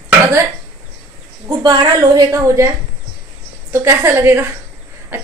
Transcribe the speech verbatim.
अगर गुब्बारा लोहे का हो जाए तो कैसा लगेगा?